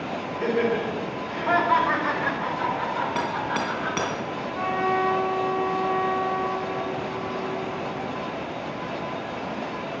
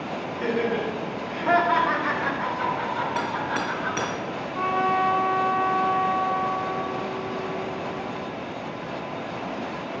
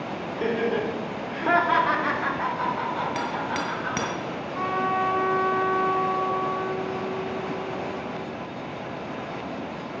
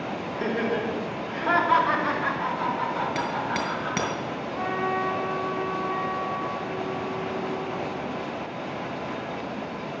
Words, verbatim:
(no speech)